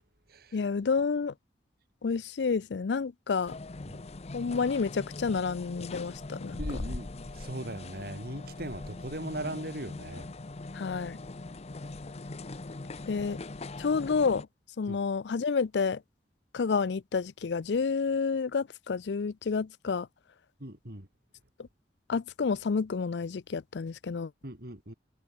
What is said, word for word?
いや、うどん美味しいですね。なんか、ほんまにめちゃくちゃ並んでました。なんか、うんうん。そうだよね。人気店はどこでも並んでるよね。はい。で、ちょうど、そうん。の、初めて香川に行った時期がじゅうがつかじゅういちがつか、うんうん。暑くも寒くもない時期やったんですけど、うんうんうん。